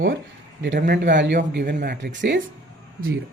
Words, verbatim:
Determinant value of given matrix is zero.